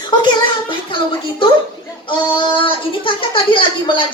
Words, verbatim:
Oke lah, baik kalau begitu. Uh, ini kakak tadi lagi belajar.